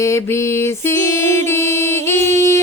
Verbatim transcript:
A B C D E